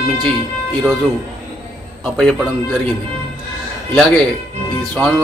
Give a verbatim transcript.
మించి ఈరోజు అప్పయ్యపడం జరిగింది. ఇలాగే ఈ స్వామి